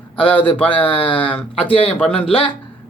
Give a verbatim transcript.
அதாவது ப அத்தியாயம் பன்னெண்டில்